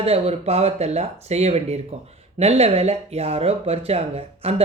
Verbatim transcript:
ஒரு பாவத்தெல்லாம் செய்ய வேண்டியிருக்கும். நல்ல வேலை யாரோ பறிச்சாங்க. அந்த